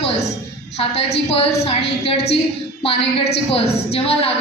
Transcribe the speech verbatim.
pulse, हाताची pulse आणि इकडची मानेकडची पल्स जेव्हा लाग